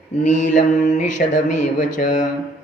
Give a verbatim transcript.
नीलं निषधमेव च